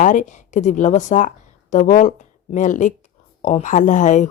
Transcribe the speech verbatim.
kadib laba saac dabool meel dhig oo maxaa lahaay